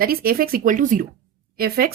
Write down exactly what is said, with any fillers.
that is fx equal to zero. Fx